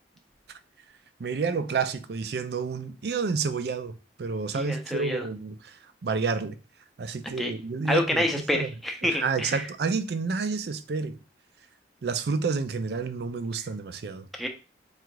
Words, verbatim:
Me iría a lo clásico diciendo un hígado encebollado, pero, Y ¿sabes? el Quiero cebollado. variarle. Así Ok. que yo Algo diría que que la nadie se pizza. espere. Ajá, exacto. Alguien que nadie se espere. Las frutas en general no me gustan demasiado. ¿Qué?